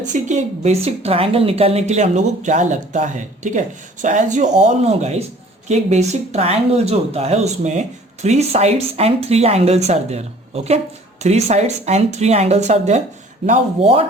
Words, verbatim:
सी कि एक basic triangle निकालने के लिए हम लोगों को क्या लगता है, ठीक है। So as you all know guys कि एक बेसिक ट्रायंगल जो होता है उसमें three sides and three angles are there, okay, three sides and three angles are there. Now what